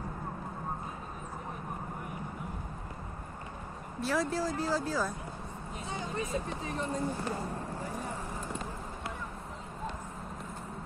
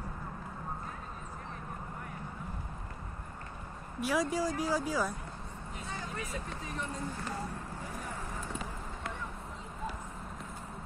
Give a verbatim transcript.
Било, било, било, било. Высыпет ее на них.